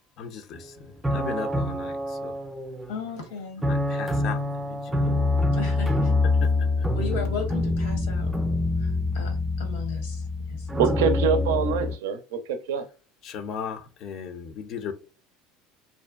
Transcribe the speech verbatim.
I'm just listening. I've been up all night, so oh, okay. I might pass out eventually. Well, you are welcome to pass out uh, among us. Yes. What kept you up all night, sir? What kept you up? Shema, and we did a